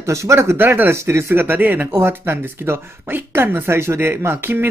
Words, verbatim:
としばらくダラダラしてる姿でなんか終わってたんですけど、まあ、一巻の最初で、まあ、金メ